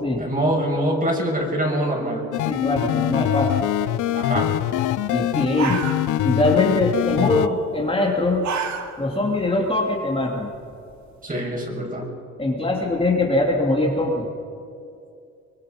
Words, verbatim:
Sí. El modo, el modo clásico se refiere al modo normal. Sí, claro, normal, ajá. Y, y, y realmente el modo el maestro, los zombies de dos toques te matan. Sí, eso es verdad. En clásico tienen que pegarte como diez toques.